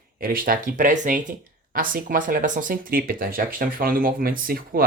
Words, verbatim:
ela está aqui presente, assim como a aceleração centrípeta, já que estamos falando de um movimento circular.